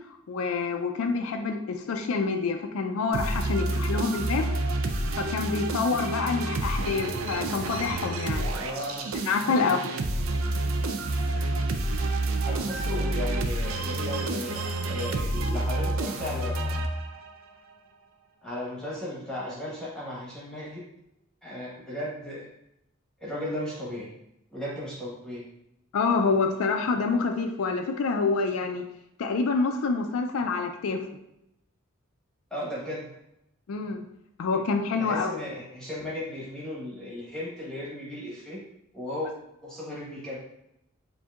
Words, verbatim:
و... وكان بيحب السوشيال ميديا، فكان هو راح عشان يفتح لهم الباب، فكان بيصور بقى الأحداث، فكان فضحهم يعني، كان عسل قوي. على المسلسل بتاع أشغال شقة مع هشام ماجد، آه، بجد الراجل ده مش طبيعي، بجد مش طبيعي. اه هو بصراحة دمه خفيف، وعلى فكرة هو يعني تقريبا نص المسلسل على كتافه. اه ده بجد. امم هو كان حلو تحس قوي. ان هشام ماجد بيرمي له ال- الهنت اللي يرمي بيه الإفيه، وهو مصطفى غريب بيكمل.